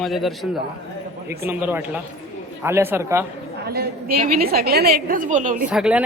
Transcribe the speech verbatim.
मध्ये दर्शन झाला, एक नंबर वाटला, आल्यासारखा. देवीने सगळ्यांना एकदाच बोलवली. सगळ्यांना